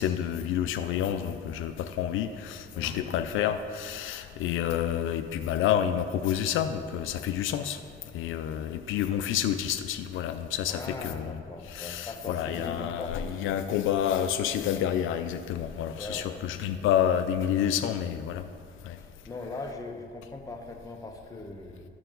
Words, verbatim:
de vidéosurveillance, donc j'avais pas trop envie, mais j'étais prêt à le faire. Et, euh, et puis bah là, il m'a proposé ça, donc euh, ça fait du sens. Et, euh, et puis mon fils est autiste aussi, voilà, donc ça, ça fait que voilà, il y a, y a un combat sociétal derrière, exactement. Voilà, c'est sûr que je ne gagne pas des milliers et des cents, mais voilà. Ouais. Non, là, je comprends parfaitement parce que